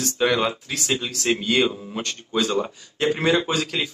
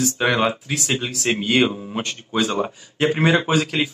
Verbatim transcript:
estranhas lá, triglicemia, um monte de coisa lá. E a primeira coisa que ele